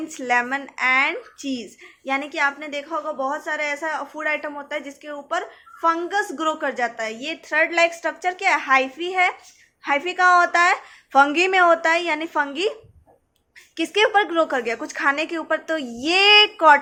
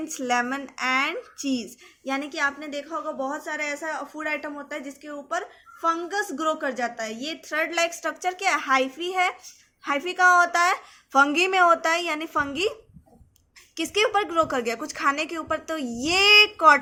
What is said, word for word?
Lemon and cheese, यानी कि आपने देखा होगा बहुत सारे ऐसा फूड आइटम होता है जिसके ऊपर फंगस ग्रो कर जाता है। ये थ्रेड लाइक स्ट्रक्चर क्या है, हाइफी है। हाइफी कहाँ होता है, फंगी में होता है, यानी फंगी किसके ऊपर ग्रो कर गया, कुछ खाने के ऊपर, तो ये